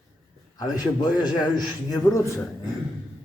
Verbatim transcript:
Ale się boję, że ja już nie wrócę. Nie?